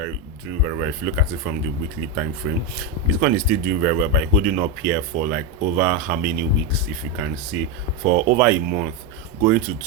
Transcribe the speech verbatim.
doing very well. If you look at it from the weekly time frame, Bitcoin is still doing very well by holding up here for like over how many weeks, if you can see, for over a month, going to